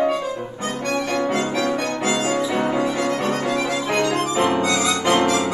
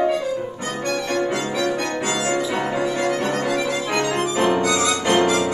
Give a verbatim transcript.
(no speech)